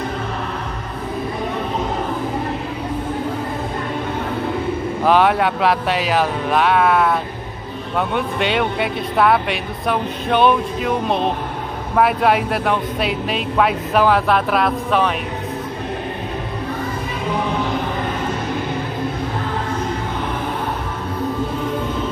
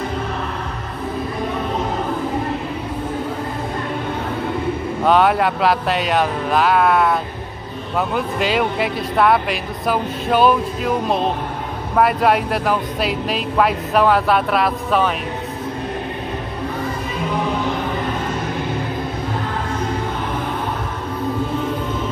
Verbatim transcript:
Olha a plateia lá. Vamos ver o que é que está havendo. São shows de humor, mas eu ainda não sei nem quais são as atrações.